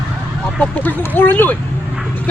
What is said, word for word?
Papapukin ko ulo nyo eh.